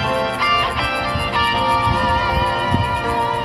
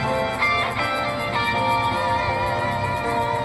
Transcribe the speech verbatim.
(no speech)